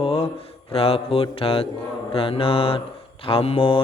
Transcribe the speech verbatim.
พระพุทธรัตนะธัมโม